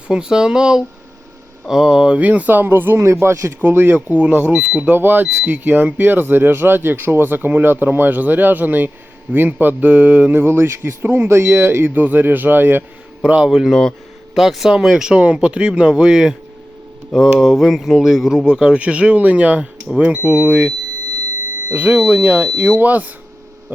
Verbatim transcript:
Функціонал. Він сам розумний, бачить, коли яку нагрузку давати, скільки ампер, заряджати. Якщо у вас акумулятор майже заряджений, він під невеличкий струм дає і дозаряджає правильно. Так само, якщо вам потрібно, ви вимкнули, грубо кажучи, живлення, вимкнули живлення і у вас